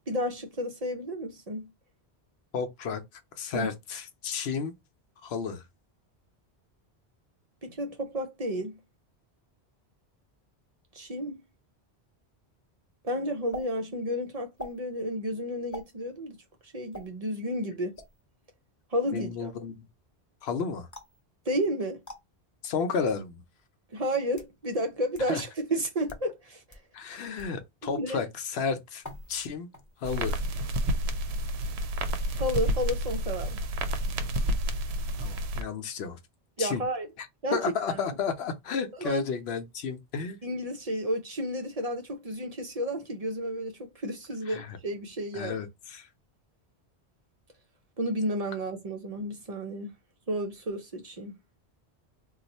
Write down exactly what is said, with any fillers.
Bir daha şıkları sayabilir misin? Toprak, sert, çim, halı. Bir kere toprak değil. Çim. Bence halı ya. Şimdi görüntü aklımı böyle ön- gözümün önüne getiriyorum da çok şey gibi, düzgün gibi. Halı Benim diyeceğim. buldum. Halı mı? Değil mi? Son karar mı? Hayır. Bir dakika, bir daha şıklayayım. Ne? Toprak, sert, çim, halı. Halı, halı son karar. Tamam, yanlış cevap. Ya Çim. hayır. Gerçekten. Ama Gerçekten çim. İngiliz şey, o çimleri herhalde çok düzgün kesiyorlar ki gözüme böyle çok pürüzsüz ve şey bir şey geldi. Evet. Bunu bilmemen lazım o zaman. Bir saniye. Zor bir soru seçeyim.